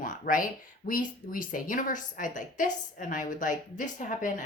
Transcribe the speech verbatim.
want, right? We we say, universe, I'd like this, and I would like this to happen.